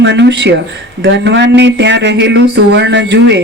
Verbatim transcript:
મનુષ્ય ધનવાનને ત્યાં રહેલું સુવર્ણ જુએ